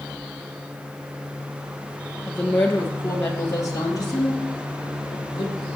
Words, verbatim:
The murder of poor Mademoiselle Stangerson?